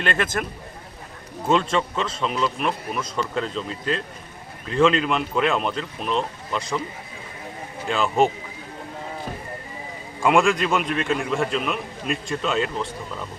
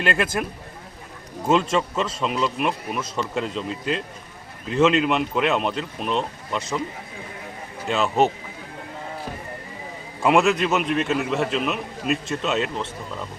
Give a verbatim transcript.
লিখেছেন গোলচক্কর সংলগ্ন কোনো সরকারি জমিতে গৃহ নির্মাণ করে আমাদের পুনর্বাসন দেওয়া হোক, আমাদের জীবন জীবিকা নির্বাহের জন্য নিশ্চিত আয়ের ব্যবস্থা করা হোক।